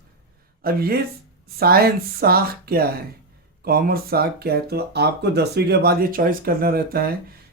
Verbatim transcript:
अब ये साइंस शाख क्या है, कॉमर्स शाख क्या है, तो आपको दसवीं के बाद ये चॉइस करना रहता है